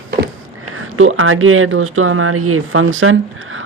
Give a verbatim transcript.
तो आगे है दोस्तों हमारे ये फंक्शन,